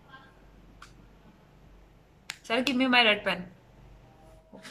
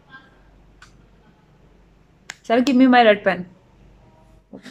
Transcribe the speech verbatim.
Sir, give me my red pen.